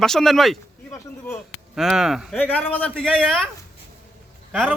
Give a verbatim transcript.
বাসন দেন ভাই, কি বাসন দেব? হ্যাঁ এই এগারো বাজার থেকে আইয়া